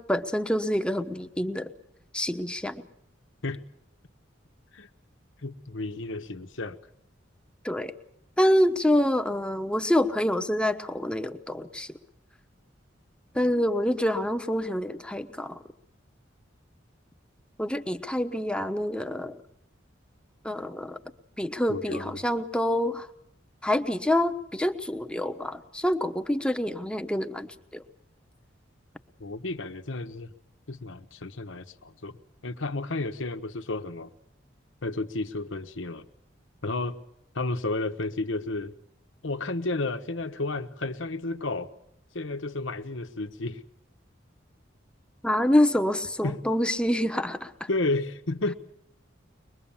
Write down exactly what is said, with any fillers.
本身就是一个很迷因的形象。唯一的形象。对，但是就呃，我是有朋友是在投那种东西，但是我就觉得好像风险有点太高了。我觉得以太币啊，那个呃，比特币好主流币。像都还比较比较主流吧。虽然狗狗币最近也好像也变得蛮主流。国币感觉真的是就是拿纯粹拿来炒作。因为看我看有些人不是说什么在做技术分析嘛，然后他们所谓的分析就是我看见了，现在图案很像一只狗，现在就是买进的时机。啊，那什么什么东西啊？对，